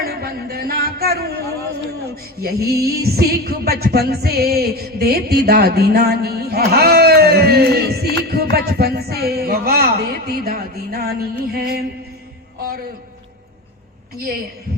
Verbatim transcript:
वंदना करूं, यही सीख बचपन से देती दादी नानी है, यही सीख बचपन से देती दादी नानी है। और ये